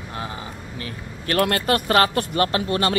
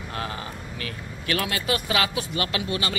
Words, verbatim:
Nah, nih kilometer seratus delapan puluh enam ribu.